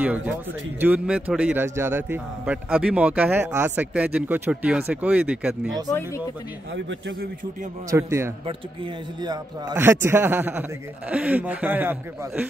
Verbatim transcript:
हो गया। जून में थोड़ी रश ज्यादा थी, बट अभी मौका है, आ सकते हैं जिनको छुट्टियों से कोई दिक्कत नहीं है। कोई दिक्कत नहीं है। अभी बच्चों की भी छुट्टियां छुट्टियां बढ़ चुकी हैं, इसलिए आप अच्छा मौका है आपके पास।